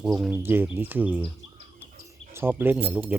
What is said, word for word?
วงเยมนี่คือชอบเล่นนะลูก